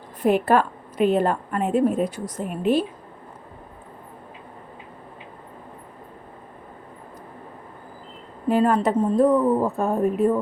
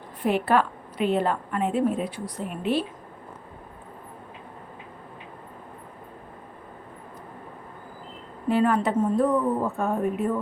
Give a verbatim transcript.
ఫేకా రియలా అనేది మీరే చూసేయండి. నేను అంతకుముందు ఒక వీడియో